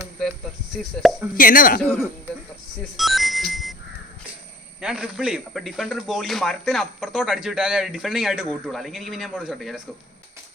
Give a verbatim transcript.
paper, scissors. എന്നതാ? Paper, scissors. ഞാൻ triple ചെയ്യും. അപ്പോൾ ഡിഫൻഡർ ബോൾ ഈ മരത്തിന് അപ്പുറത്തോട്ട് അടിച്ചു വിട്ടാലേ ഡിഫെൻഡിങ് ആയിട്ട് കൂട്ടുള്ളൂ. അല്ലെങ്കിൽ എനിക്ക് പിന്നെ ബോൾ ഷോട്ട് ചെയ്യാം. Let's go.